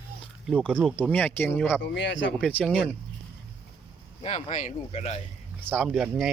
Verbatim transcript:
ลูกกับลูกตัวเมียเก่งอยู่ครับลูกกับเพชรเชียงเงินงามให้ลูกก็ได้สามเดือนไง